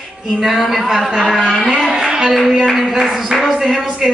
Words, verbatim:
y nada me faltará. Amén. Aleluya. Mientras nosotros dejemos que